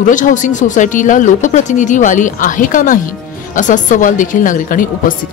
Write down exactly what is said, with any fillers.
Suraj housing सोसायटीला लोकप्रतिनिधी वाली आहे का नाही असा सवाल देखील नागरिकांनी उपस्थित